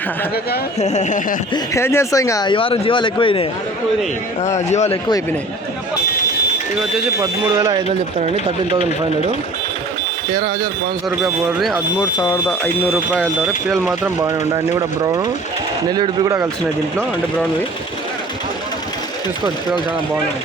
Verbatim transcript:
ఏం చేస్తాం ఇంకా ఈ వారం జీవాలు ఎక్కువైనాయి, జీవాలు ఎక్కువ అయిపోయినాయి. ఇక వచ్చేసి పదమూడు వేల ఐదు వందలు చెప్తానండి, థర్టీన్ థౌసండ్ ఫైవ్ హండ్రెడ్. तेरह हज़ार पाँच सौ रुपये बोल रही हदमूर सवद ఐదునూరు రూపాయలు వెళ్తారు. పిల్లలు మాత్రం బాగానే ఉన్నాయి, అన్నీ కూడా బ్రౌన్ నెల్లుడిపి కూడా కలిసినాయి దీంట్లో, అంటే బ్రౌన్వి చూసుకోవచ్చు. పిల్లలు చాలా బాగున్నాయి.